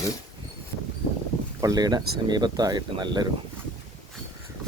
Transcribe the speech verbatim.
പള്ളിയുടെ സമീപത്തായിട്ട് നല്ലൊരു